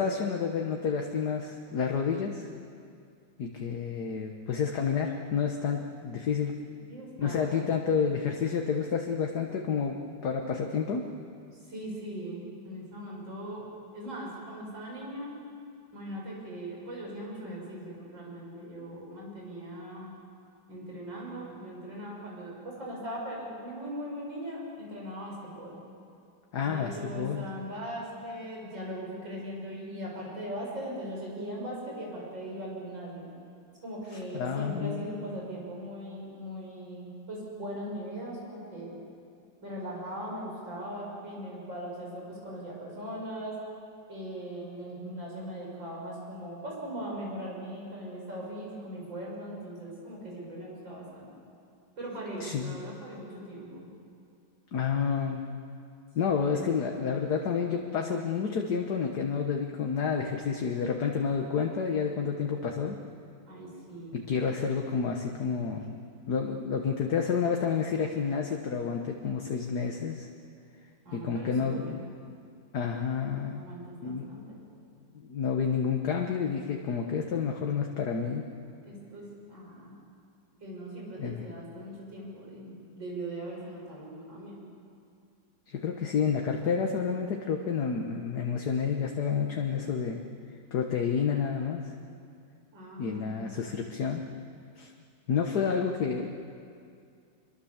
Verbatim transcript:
¿no te, no te lastimas las rodillas? Y que pues es caminar, no es tan difícil. No sé, ¿a ti tanto el ejercicio te gusta hacer bastante como para pasatiempo? Sí, sí, en este momento, es más, cuando estaba niña, imagínate que pues yo hacía mucho ejercicio, pues, realmente yo mantenía entrenando, yo entrenaba cuando, pues cuando estaba muy, muy, muy, muy niña, entrenaba básquetbol. Ah, Yo básquetbol. estaba en básquet, ya luego fui creciendo y aparte de básquet, entonces yo seguía en básquet y aparte iba al gimnasio. Es como que siempre ha Ah, sido un pasatiempo muy, muy, pues bueno en mi vida, es como que me relajaba, me gustaba, en el baloncesto pues conocía personas, en el gimnasio me dedicaba más como, pues como a mejorar mi, también mi estado físico, mi fuerza, entonces como que siempre me gustaba bastante. Pero paré, la sí. verdad paré mucho tiempo. Ah, no, es que Sí. la, la verdad también yo paso mucho tiempo en el que no dedico nada de ejercicio y de repente me doy cuenta ya de cuánto tiempo pasó Ay, y sí. quiero hacerlo como así como... Lo, lo que intenté hacer una vez también es ir al gimnasio, pero aguanté como seis meses y Ah, como pero que no... súper. Ajá, Aguantaste bastante. no vi ningún cambio y dije como que esto a lo mejor no es para mí. Estos, ajá, que no siempre te Eh, quedaste mucho tiempo y debió de haberse notado un cambio. Yo creo que sí, en la cartera solamente creo que no, me emocioné y gastaba mucho en eso de proteína nada más y en Ah, la suscripción. No fue algo que,